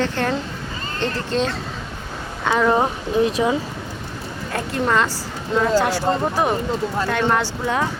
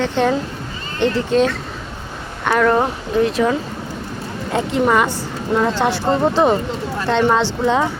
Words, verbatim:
দেখেন এদিকে আরো দুইজন একই মাছ ওনারা চাষ করবো তো তাই মাছগুলা